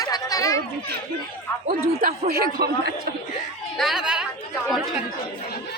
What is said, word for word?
ও জুতা পরে গঙ্গা